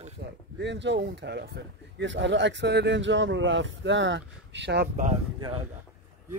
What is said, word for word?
لنجا اون طرفه. یه الان اکثر لنجا هم رو رفتن، شب برمیگردن.